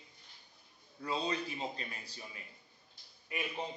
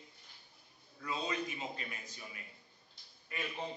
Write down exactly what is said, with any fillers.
lo último que mencioné. El